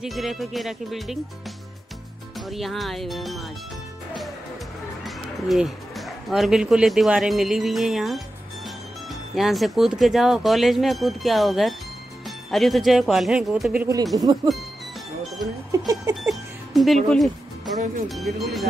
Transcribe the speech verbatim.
Grief वगैरह की building, और यहाँ आए हुए हम आज ये, और बिल्कुल ये दीवारें मिली हुई हैं यहाँ, यहाँ से कूद के जाओ कॉलेज में, कूद के आओ घर। अरे तो जय कॉल है वो तो बिल्कुल ही बिल्कुल ही